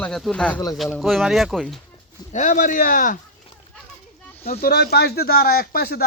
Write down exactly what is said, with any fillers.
লাগা তুই না লাগা জ্বালা কই মারিয়া কই এ মারিয়া তোরা ওই পাশ দিয়ে দাঁড়া এক পাশে